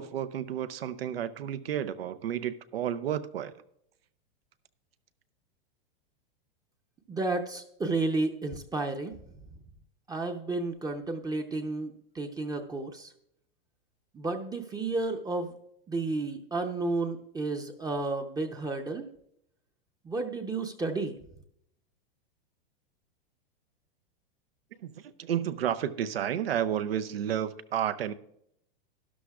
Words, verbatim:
of working towards something I truly cared about made it all worthwhile. That's really inspiring. I've been contemplating taking a course, but the fear of the unknown is a big hurdle. What did you study? Went into graphic design. I've always loved art and